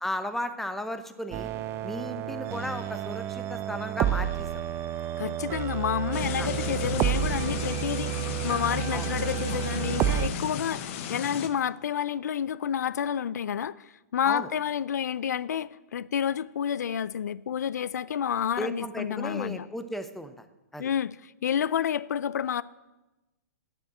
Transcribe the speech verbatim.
ఆ అలవాటుని అలవరుచుకుని, మీ ఇంటిని కూడా ఒక సురక్షిత స్థలంగా మార్చేసావు. ఖచ్చితంగా. మా అమ్మ ఎలాగైతే చేసేదో నేను కూడా అన్నీ ప్రతీదీ మా వారికి అవును. నచ్చినట్టుగా చేసేదాన్ని. ఇంకా ఎక్కువగా ఎలా అంటే మా అత్తయ్య వాళ్ళ ఇంట్లో ఇంకా కొన్ని ఆచారాలుంటాయి గదా! మా అవును. అత్తయ్య వాళ్ళ ఇంట్లో ఏంటి అంటే ప్రతిరోజు పూజ చేయాల్సిందే. పూజ చేశాకే మేము ఆహారం దీపం పెట్టుకుని తీసుకుంటామనమాట. పూజ చేస్తూ ఉండాలి. అది. హ్మ్. ఇల్లు కూడా ఎప్పటికప్పుడు మా